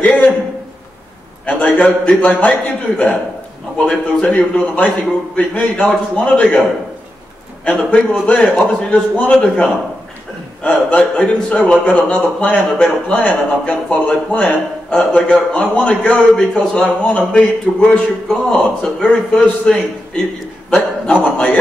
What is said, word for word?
again. And they go, did they make you do that? Well, if there was any of them doing the making, it would be me. No, I just wanted to go. And the people were there, obviously just wanted to come. Uh, they, they didn't say, well, I've got another plan, a better plan, and I'm going to follow that plan. Uh, they go, I want to go because I want to meet to worship God. So the very first thing, they, no one may